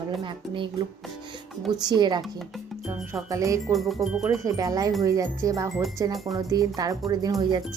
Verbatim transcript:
ভাবলাম এখন এইগুলো গুছিয়ে রাখি, কারণ সকালে করব করব করে সে বেলায় হয়ে যাচ্ছে বা হচ্ছে না কোনো দিন, তারপরে দিন হয়ে যাচ্ছে।